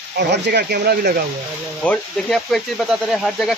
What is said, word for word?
और हर जगह कैमरा भी लगा हुआ है। और देखिए आपको एक चीज़ बताते रहे, हर जगह